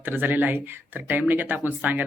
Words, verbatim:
तर झालेला आहे. तर टाइम नाही घेता आपण सांगायला